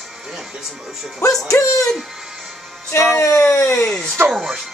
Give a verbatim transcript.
Damn, get some Earthshaker. What's good? Star Yay! Star Wars.